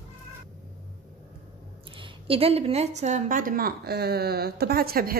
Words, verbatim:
اذا البنات من بعد ما طبعتها بهذا